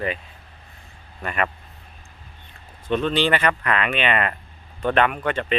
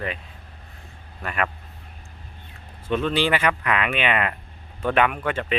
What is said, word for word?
เลยนะครับส่วนรุ่นนี้นะครับหางเนี่ยตัวดำก็จะเป็น